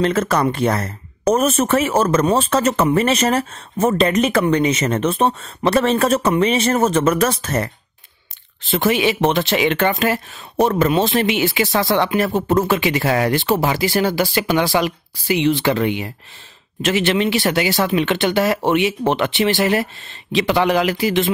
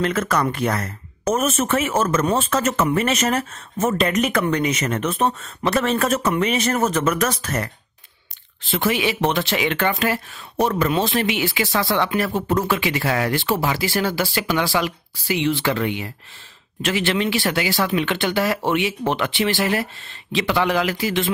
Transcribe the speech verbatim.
मिलकर काम किया है। ओजो सुखई और ब्रह्मोस का जो कॉम्बिनेशन है वो डेडली कॉम्बिनेशन है दोस्तों, मतलब इनका जो कॉम्बिनेशन है वो जबरदस्त है। सुखई एक बहुत अच्छा एयरक्राफ्ट है और ब्रह्मोस ने भी इसके साथ साथ अपने आप को प्रूव करके दिखाया है, जिसको भारतीय सेना दस से पंद्रह साल से यूज कर रही है, जो कि जमीन की सतह के साथ मिलकर चलता है और ये एक बहुत अच्छी मिसाइल है। ये पता लगा लेती है दुश्मन